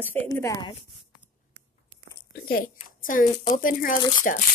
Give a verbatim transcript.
fit in the bag. Okay, so open her other stuff.